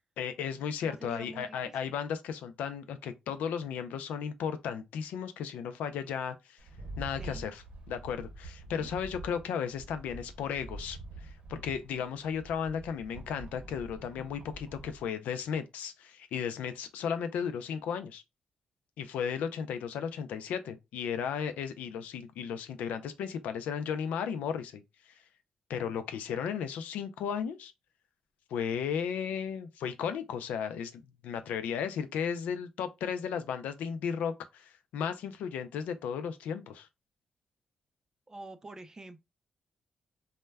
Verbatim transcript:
Eh, es muy cierto, Entonces hay, hay, son, hay hay bandas que son tan, que todos los miembros son importantísimos que si uno falla ya nada que sí, hacer, ¿de acuerdo? Pero, sí, ¿sabes? Yo creo que a veces también es por egos, porque digamos hay otra banda que a mí me encanta, que duró también muy poquito, que fue The Smiths, y The Smiths solamente duró cinco años. Y fue del ochenta y dos al ochenta y siete. Y, era, eh, es- y, los, in- y los integrantes principales eran Johnny Marr y Morrissey. Pero lo que hicieron en esos cinco años fue, fue icónico. O sea, es, me atrevería a decir que es del top tres de las bandas de indie rock más influyentes de todos los tiempos. o por ejemplo,